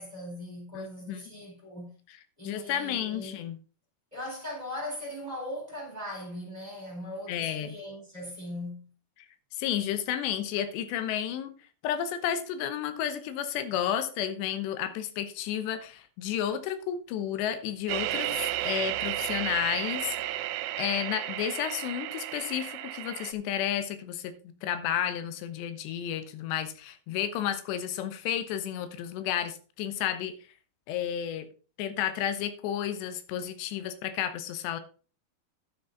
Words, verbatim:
festas e coisas do Uhum. tipo. E Justamente. eu acho que agora seria uma outra vibe, né? Uma outra É. experiência, assim. Sim, justamente. E, e também para você estar estudando uma coisa que você gosta e vendo a perspectiva de outra cultura e de outros é, profissionais é, na- desse assunto específico que você se interessa, que você trabalha no seu dia a dia e tudo mais, ver como as coisas são feitas em outros lugares, quem sabe é, tentar trazer coisas positivas para cá, para sua sala